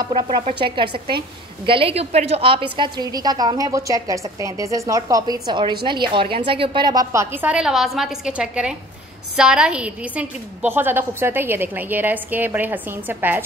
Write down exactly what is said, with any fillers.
आप पूरा proper check कर सकते हैं। गले के ऊपर जो आप इसका थ्री डी का काम है वो चेक कर सकते हैं। This is not copy, its original. ये ऑर्गेन्जा के ऊपर। अब आप बाकी सारे लवाजमात इसके चेक करें, सारा ही रिसेंटली बहुत ज़्यादा खूबसूरत है। ये देख लें, ये रहा इसके बड़े हसीन से पैच।